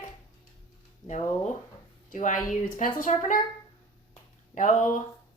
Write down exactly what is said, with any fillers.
No. Do I use pencil sharpener? No.